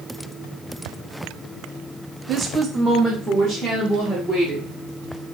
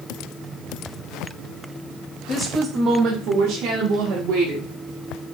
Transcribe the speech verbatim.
This was the moment for which Hannibal had waited.